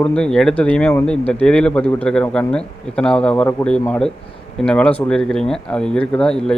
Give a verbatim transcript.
வந்து எடுத்ததையுமே வந்து இந்த தேதியில் பதிவிட்டிருக்கிற கன்று இத்தனாவது வரக்கூடிய மாடு இந்த விலை சொல்லியிருக்கிறீங்க, அது இருக்குதா இல்லை